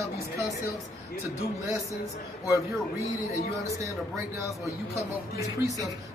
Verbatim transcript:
these concepts to do lessons, or if you're reading and you understand the breakdowns, or you come up with these precepts,